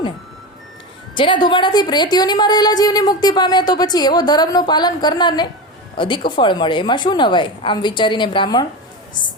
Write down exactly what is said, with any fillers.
ને જેના ધુમાડાથી પ્રેત યોનિમાં રહેલા જીવની મુક્તિ પામે તો પછી એવો ધર્મનું પાલન કરનારને અધિક ફળ મળે, એમાં શું નવાય? આમ વિચારીને બ્રાહ્મણ